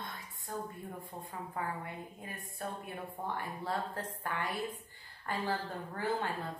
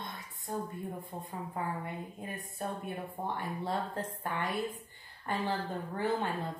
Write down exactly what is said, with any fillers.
Oh, it's so beautiful from far away. It is so beautiful. I love the size. I love the room. I love